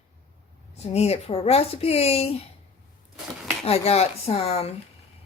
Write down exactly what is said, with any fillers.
So need it for a recipe. I got some